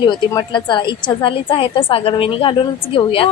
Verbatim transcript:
होती. म्हटलं चला इच्छा झालीच आहे तर सागर वेणी घालूनच घेऊया.